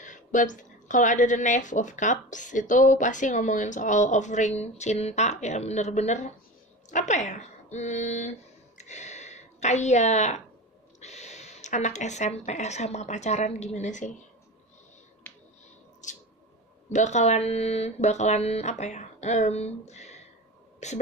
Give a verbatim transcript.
But kalau ada the Knave of Cups itu pasti ngomongin soal offering cinta ya, bener-bener apa ya, hmm, kayak anak S M P S M A pacaran gimana sih, bakalan bakalan apa ya, um,